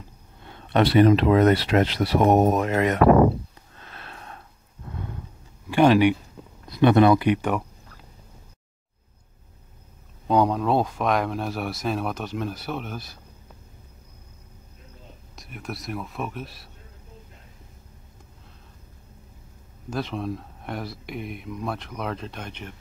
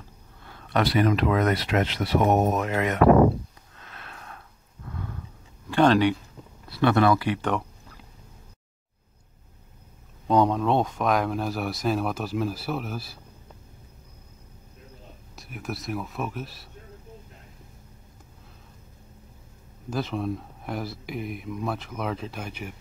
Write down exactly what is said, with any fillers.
I've seen them to where they stretch this whole area. Kind of neat. It's nothing I'll keep though. Well, I'm on roll five, and as I was saying about those Minnesotas, let's see if this thing will focus. This one has a much larger die chip.